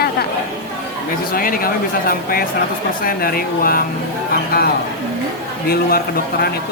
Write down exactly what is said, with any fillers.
Kak. Beasiswanya di kami bisa sampai seratus persen dari uang pangkal. Di luar kedokteran itu